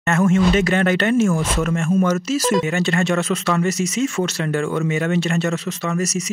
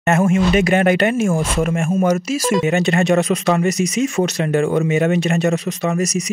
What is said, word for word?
मैं हूँ Hyundai Grand i ten Nios और मैं हूँ मारुति स्विफ्ट। मेरा इंजन है ग्यारह सौ सतानवे सीसी फोर सिलेंडर और मेरा भी इंजन है ग्यारह सौ सतानवे सीसी